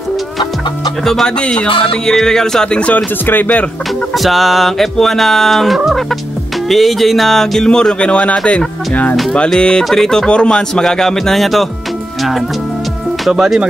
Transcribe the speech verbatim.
Ito buddy, yung ating ireregalo sa ating solid subscriber. Isang F one ng A A J na Gilmore yung kinuha natin. Yan, bali three to four months magagamit na niya to. Yan. Ito buddy, mag